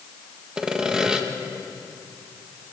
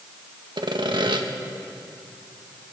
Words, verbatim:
(no speech)